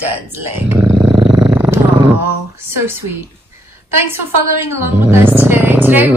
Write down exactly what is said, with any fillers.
Dad's leg. Oh, so sweet. Thanks for following along with us today. Today